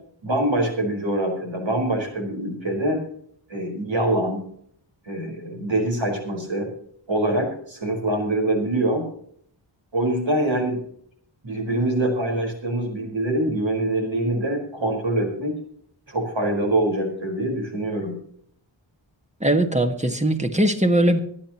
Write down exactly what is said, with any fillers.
bambaşka bir coğrafyada, bambaşka bir ülkede e, yalan, e, deli saçması olarak sınıflandırılabiliyor. O yüzden yani birbirimizle paylaştığımız bilgilerin güvenilirliğini de kontrol etmek çok faydalı olacaktır diye düşünüyorum. Evet abi, kesinlikle. Keşke böyle